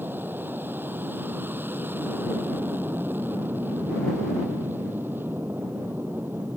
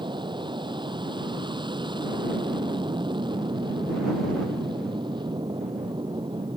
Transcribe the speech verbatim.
(no speech)